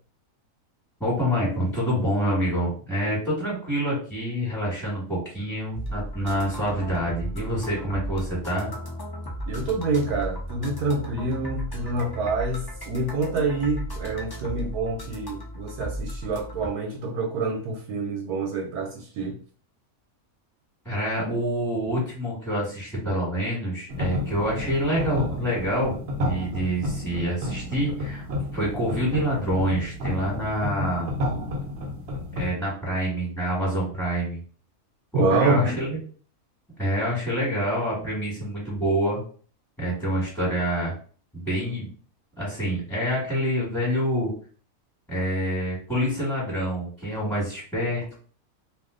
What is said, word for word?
Opa, Maicon, tudo bom, meu amigo? É, tô tranquilo aqui, relaxando um pouquinho na, na suavidade. E você, como é que você tá? Eu tô bem, cara. Tudo tranquilo, tudo na paz. Me conta aí, é um filme bom que você assistiu atualmente. Tô procurando por filmes bons aí pra assistir. Cara, o último que eu assisti, pelo menos, é que eu achei legal, legal de, de se assistir, foi Covil de Ladrões, tem lá na, é, na Prime, na Amazon Prime. Pô, cara, eu Não, achei, é, eu achei legal, a premissa é muito boa, é, tem uma história bem, assim, é aquele velho. É, polícia e ladrão, quem é o mais esperto?